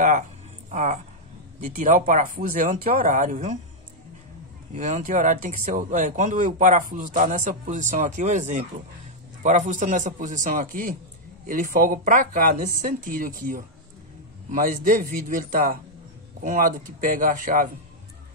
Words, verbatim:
a, a, de tirar o parafuso é anti-horário, viu? E é anti-horário, tem que ser... É, quando o parafuso está nessa posição aqui, o exemplo. O parafuso está nessa posição aqui, ele folga para cá, nesse sentido aqui, ó. Mas devido ele tá com o lado que pega a chave